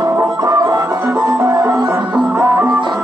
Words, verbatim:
(no speech)